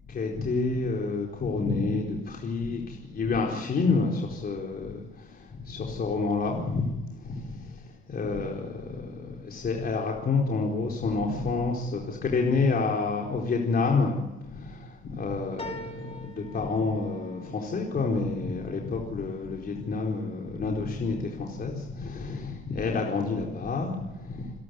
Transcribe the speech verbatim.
qui a été euh, couronné de prix. qui- Il y a eu un film sur ce, sur ce roman-là. Euh, c'est- elle raconte en gros son enfance, parce qu'elle est née à- au Vietnam, euh, de parents euh, français, quoi, mais à l'époque où le, le Vietnam, euh, l'Indochine était française. Et elle a grandi là-bas.